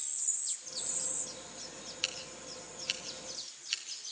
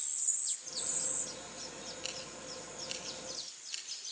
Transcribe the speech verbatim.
(no speech)